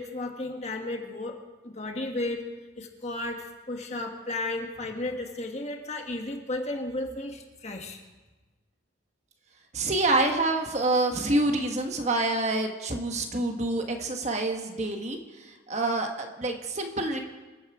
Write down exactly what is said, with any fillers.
walking, ten minute body weight, squats, push up, plank, five minute stretching. It's a easy, quick, and you will feel fresh. See, I have a few reasons why I choose to do exercise daily. Uh, like simple